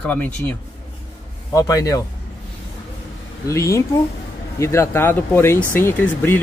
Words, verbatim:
Acabamentinho. Ó o painel. Limpo, hidratado, porém sem aqueles brilhos.